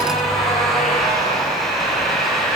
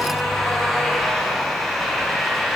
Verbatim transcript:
(no speech)